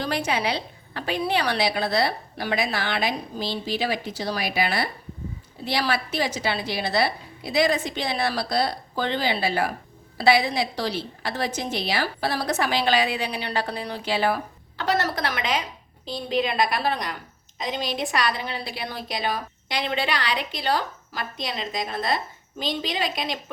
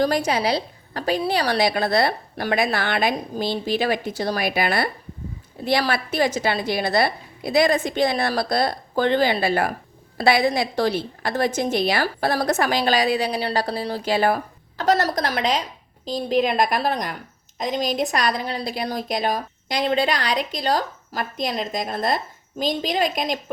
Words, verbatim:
To my channel. അപ്പോൾ ഇന്ന് ഞാൻ വന്നേക്കണത് നമ്മുടെ നാടൻ മീൻപീര വറ്റിച്ചതുമായിട്ടാണ്. ഇത് ഞാൻ മത്തി വെച്ചിട്ടാണ് ചെയ്യണത്. ഇതേ റെസിപ്പി തന്നെ നമുക്ക് കൊഴുവയുണ്ടല്ലോ, അതായത് നെത്തോലി, അത് വെച്ചും ചെയ്യാം. അപ്പോൾ നമുക്ക് സമയം കളയാതെ ഇതെങ്ങനെ ഉണ്ടാക്കുന്നതെന്ന് നോക്കിയാലോ. അപ്പോൾ നമുക്ക് നമ്മുടെ മീൻപീര ഉണ്ടാക്കാൻ തുടങ്ങാം. അതിന് വേണ്ടിയ സാധനങ്ങൾ എന്തൊക്കെയാണെന്ന് നോക്കിയാലോ. ഞാനിവിടെ ഒരു അര കിലോ മത്തിയാണ് എടുത്തേക്കണത്. മീൻപീര വെക്കാൻ എപ്പോഴും